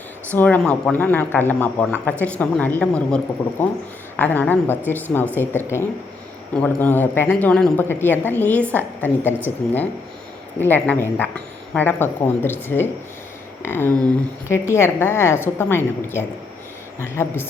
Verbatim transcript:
சோள மாவு போடலாம், நான் கடலை மாவு போடலாம். பச்சரிசி மாவு நல்ல மொறுமொறுப்பு கொடுக்கும், அதனால் நான் பச்சரிசி மாவு சேர்த்துருக்கேன். உங்களுக்கு பிணைஞ்சோன்னே ரொம்ப கட்டியாக இருந்தால் லேசாக தண்ணி தெளிச்சுக்குங்க, இல்லாட்டினா வேண்டாம். வடை பக்கம் வந்துருச்சு. கெட்டியாக இருந்தால் சுத்தமாக எண்ணெய் பிடிக்காது. நல்லா பிசு